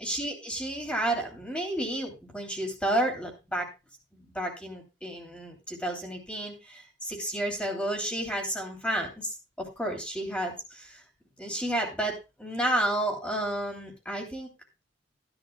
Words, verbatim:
she she had maybe when she started like, back back in in two thousand eighteen, six years ago, she had some fans, of course she had, she had, but now um I think